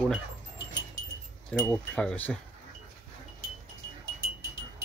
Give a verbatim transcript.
Den er opplevelse.